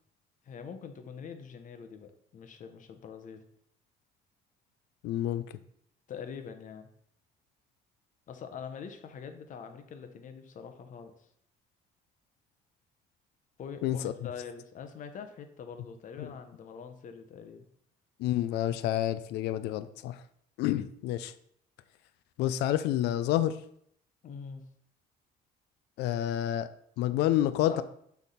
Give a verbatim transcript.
هي ممكن تكون ريو دي جانيرو دي بقى، مش مش البرازيل. ممكن. تقريبا يعني. اصلا انا ماليش في حاجات بتاع امريكا اللاتينية دي بصراحة خالص. بوي... مين بوينت سؤال؟ ايرس انا سمعتها في حتة برضه تقريبا عند مروان سري تقريبا. امم انا مش عارف، الاجابه دي غلط صح. ماشي. بص، عارف الظاهر؟ امم. آه مجموع النقاط